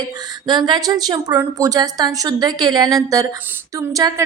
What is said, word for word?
गंगाजल शिंपडून पूजास्थान शुद्ध केल्यानंतर तुमच्याकडे